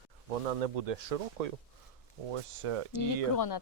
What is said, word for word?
вона не буде широкою. Ось, її і... крона